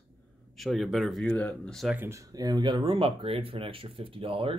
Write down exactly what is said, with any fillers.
Show you a better view of that in a second. And we got a room upgrade for an extra fifty dollars.